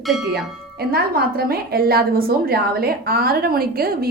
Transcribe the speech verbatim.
Check ചെയ്യാം. എന്നാൽ മാത്രമേ എല്ലാ ദിവസവും രാവിലെ ആറര മണിക്ക്